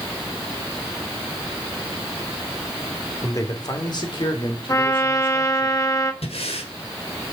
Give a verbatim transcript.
When they had finally secured them to their satisfaction,